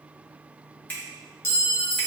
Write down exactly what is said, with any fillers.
(no speech)